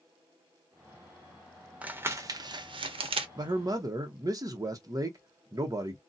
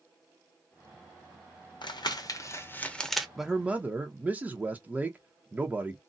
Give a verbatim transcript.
But her mother, Missus Westlake, nobody